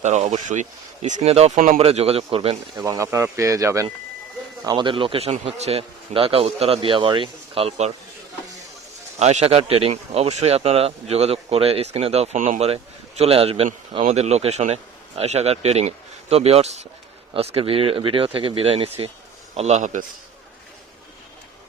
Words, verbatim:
তারা অবশ্যই স্ক্রিনে দেওয়া ফোন নম্বরে যোগাযোগ করবেন এবং আপনারা পেয়ে যাবেন। আমাদের লোকেশন হচ্ছে ঢাকা উত্তরা দিয়াবাড়ি খালপাড় আয়েশা কার ট্রেডিং। অবশ্যই আপনারা যোগাযোগ করে স্ক্রিনে দেওয়া ফোন নম্বরে চলে আসবেন আমাদের লোকেশনে আয়েশা কার ট্রেডিংয়ে। তো ভিউয়ার্স, আজকের ভিডিও থেকে বিদায় নিচ্ছি। আল্লাহ হাফেজ।